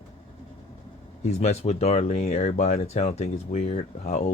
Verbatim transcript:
He's messing with Darlene. Everybody in the town think it's weird how old